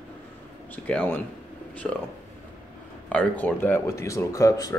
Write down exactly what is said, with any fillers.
It's a gallon. So I record that with these little cups.